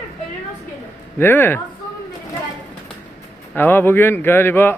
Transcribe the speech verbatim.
Eli nasıl geliyor? Değil mi? Aslanım benim geldi. Ama bugün galiba